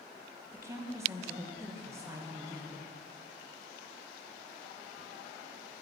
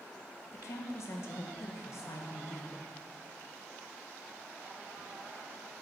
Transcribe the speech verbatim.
The camera is entered in thirty sign.